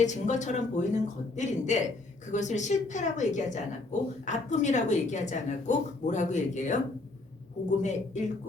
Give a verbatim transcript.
증거처럼 보이는 것들인데 그것을 실패라고 얘기하지 않았고 아픔이라고 얘기하지 않았고 뭐라고 얘기해요? 복음의 일꾼.